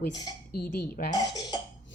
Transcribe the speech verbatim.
with ed, right?